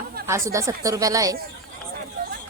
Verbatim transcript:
हा सुद्धा सत्तर रुपयाला आहे.